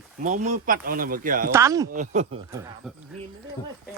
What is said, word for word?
มองมือปัดเอาหน่อยเมื่อกี้ตัน